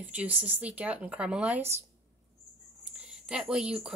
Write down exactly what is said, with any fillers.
if juices leak out and caramelize. That way you